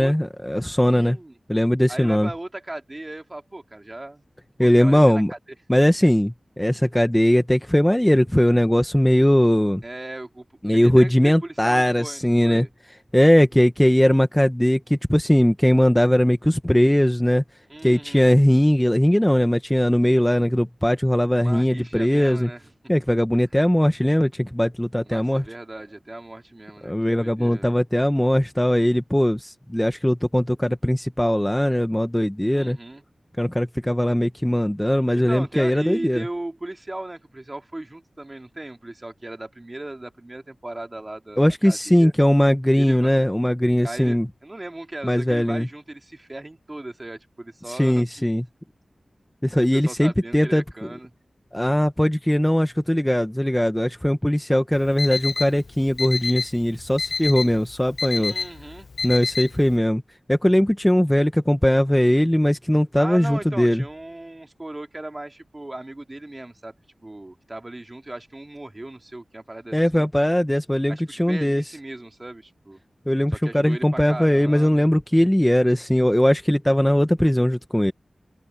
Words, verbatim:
É, Sona, né? Eu lembro desse Aí vai nome. pra outra cadeia, aí eu falo, pô, cara, já Eu vou lembro, trabalhar na não, cadeia. mas assim, essa cadeia até que foi maneiro, que foi um negócio meio, É, o, o meio P D T teve policial, não rudimentar, foi? Não assim, né? foi? É, que aí, que aí era uma cadeia que, tipo assim, quem mandava era meio que os presos, né? Que aí tinha Uhum. ringue, ringue não, né? Mas tinha no meio lá, naquele pátio, rolava Uma rinha de rixa mesmo, preso. né? É, que vagabundo ia até a morte, lembra? Tinha que bater, lutar até a Nossa, é morte. verdade, até a morte mesmo, né? O Que Rei Vagabundo doideira. lutava até a morte e tal. Aí ele, pô, s- ele acho que lutou contra o cara principal lá, né? Mó doideira. Uhum. Que era um cara que ficava lá meio que mandando, mas eu Então, lembro que tem aí a- era e tem doideira. o policial, né? Que o policial foi junto também, não tem? Um policial que era da primeira, da primeira temporada lá da, Eu da acho que sim, cadeia. que é um Que ele magrinho, vai. né? Um magrinho Aí ele. assim, Eu não lembro um que era, eu mais sei que ele vai velhinho. junto, ele se ferra em todas, sabe? Tipo, ele só. Sim, sim. Ele só- Sem o E ele pessoal sempre sabendo que ele tenta. é cano. Ah, pode que não, acho que eu tô ligado, tô ligado. Acho que foi um policial que era, na verdade, um carequinha, gordinho assim. Ele só se ferrou mesmo, só apanhou. Uhum. Não, isso aí foi mesmo. É que eu lembro que tinha um velho que acompanhava ele, mas que não Ah, tava não, junto então, tinha dele. uns coroa que era mais, tipo, amigo dele mesmo, sabe? Tipo, que tava ali junto, eu acho que um morreu, não sei o que, uma parada É, foi uma assim. parada dessa, mas eu lembro Mas, que tipo, de tinha um velhice desse. mesmo, sabe? Tipo, Eu lembro que só tinha que um cara ajudou que ele pra acompanhava ele, mas eu não caramba. lembro o que ele era, assim. Eu, eu acho que ele tava na outra prisão junto com ele.